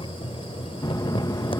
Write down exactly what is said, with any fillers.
(no speech)